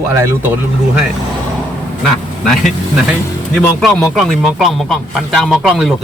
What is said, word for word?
อะไรลุงโตลุงดูให้น่ะไหนไหนนี่มองกล้องมองกล้องนี่มองกล้องมองกล้องปันจางมองกล้องเลยหลบ